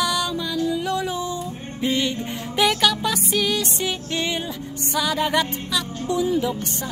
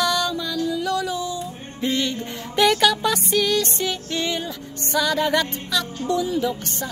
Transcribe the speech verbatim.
Manlulubig, di ka pasisiil sa dagat at bundok sa